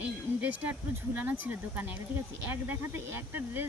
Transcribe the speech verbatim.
এই ড্রেসটা একটু ঝুলানো ছিল দোকানে, ঠিক আছে, এক দেখাতে একটা ড্রেস